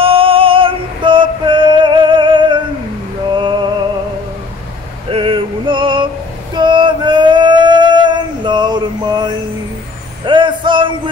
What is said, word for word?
Tanta pena è una cadena ormai e sangue